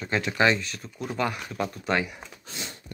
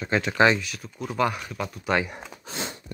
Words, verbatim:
Czekaj, czekaj, gdzie tu kurwa? Chyba tutaj.